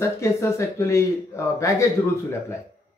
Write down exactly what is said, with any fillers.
such cases actually uh, baggage rules will apply.